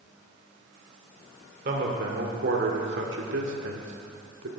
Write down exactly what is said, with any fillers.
Some of them will quarter with such a distance